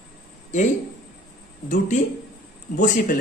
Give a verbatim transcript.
এই দুটি বসিয়ে ফেলে